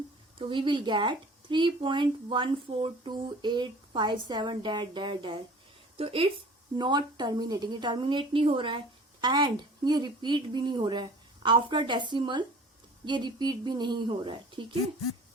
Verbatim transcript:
So we will get three point one four two eight five seven dash dash dash. तो it's not terminating, ये terminate नहीं हो रहा है and ये repeat भी नहीं हो रहा है. After decimal ये repeat भी नहीं हो रहा है. ठीक है.